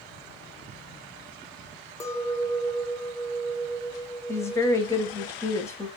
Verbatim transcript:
It is very good of you to do this for